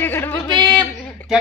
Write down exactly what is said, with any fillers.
Beb.